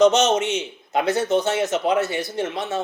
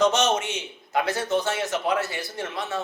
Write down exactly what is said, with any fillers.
또 바울이 다메섹 도상에서 바울에서 예수님을 만나